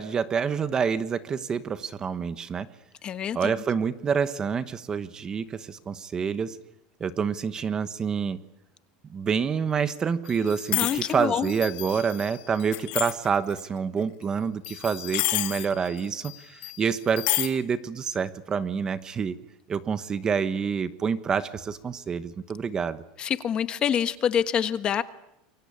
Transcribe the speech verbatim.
de até ajudar eles a crescer profissionalmente, né. É Olha, foi verdade. muito interessante as suas dicas, seus conselhos. Eu estou me sentindo, assim, bem mais tranquilo, assim, do Ai, que que bom. fazer agora, né. Tá meio que traçado, assim, um bom plano do que fazer e como melhorar isso. E eu espero que dê tudo certo para mim, né, que eu consiga aí pôr em prática seus conselhos. Muito obrigado. Fico muito feliz de poder te ajudar.